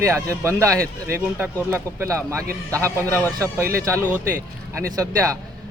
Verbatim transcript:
जे बंद आहेत रेगुंठा कोर्ला कोप्पेला मागील दहा पंधरा वर्ष पहिले चालू होते आणि सध्या